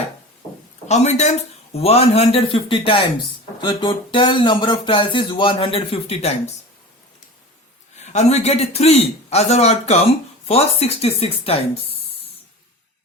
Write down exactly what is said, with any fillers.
How many times? one hundred fifty times. So the total number of trials is one hundred fifty times. And we get three as our outcome for sixty-six times.